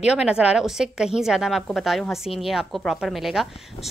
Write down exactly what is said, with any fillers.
Video में नज़र आ रहा है उससे कहीं ज़्यादा मैं आपको बता रही हूँ हसीन ये आपको प्रॉपर मिलेगा।